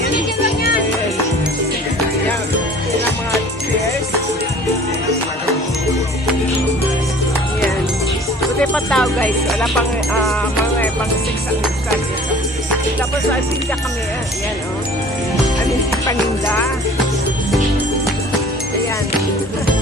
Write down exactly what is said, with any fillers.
Yan, yan mga chairs. Yan. Buti pa tao guys. Wala pang uh, mga pang six ang tapos sa asinda kami. Yan o. Oh. Amin si paninda. Ayan.